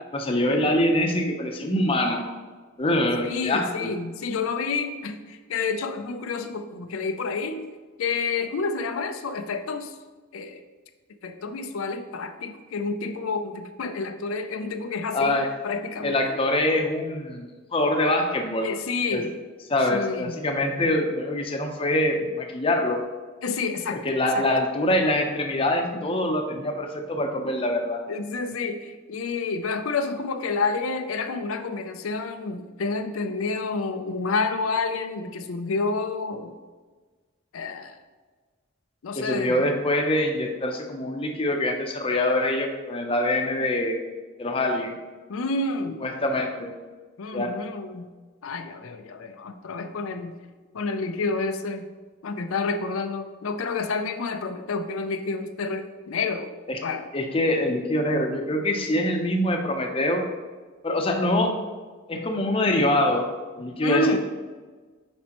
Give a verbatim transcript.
Pues salió el alien ese que parecía un humano. Uh, sí, sí, sí, yo lo vi, que de hecho es muy curioso porque leí por ahí, que, ¿cómo se llama eso? Efectos, eh, efectos visuales prácticos, que es un tipo, un tipo, el actor es un tipo que es así, ah, prácticamente. El actor es un jugador de básquetbol. Eh, sí. Es, ¿sabes? Sí. Básicamente lo que hicieron fue maquillarlo. Sí, exacto. Porque la, exacto. la altura y las extremidades, todo lo tenía perfecto para el papel, la verdad. Sí, sí. Y, pero es curioso, como que el alien era como una combinación, tengo entendido, humano-alien, que surgió, eh, no sé. Que surgió después de inyectarse como un líquido que han desarrollado ellos con el A D N de, de los aliens. Mm. Supuestamente. Mm, ¿ya? Mm. Ah, ya veo, ya veo. Otra vez con el, con el líquido ese. Aunque estaba recordando, no creo que sea el mismo de Prometeo, que era el líquido este negro. Es, bueno. es que el líquido negro, yo creo que sí es el mismo de Prometeo, pero, o sea, no, es como uno derivado, el líquido mm. ese.